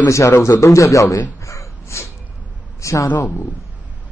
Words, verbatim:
မရှာတော့ဘူးဆိုသုံးချက်ပြောက်လေရှာတော့ဘူး